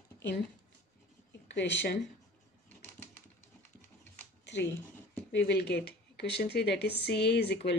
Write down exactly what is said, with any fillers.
In equation three, we will get equation three, that is C A is equal